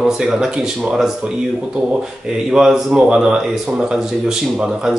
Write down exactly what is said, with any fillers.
可能性がなきにしもあらずということを、えー、言わずもがな、えー、そんな感じでよしんばな感じ